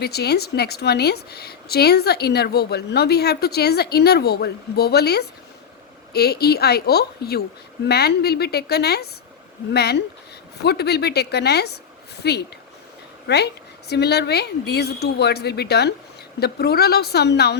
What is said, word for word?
be changed. Next one is change the inner vowel. Now we have to change the inner vowel. Vowel is A, E, I, O, U. Man will be taken as man. Foot will be taken as feet. Right? Similar way, these two words will be done. The plural of some nouns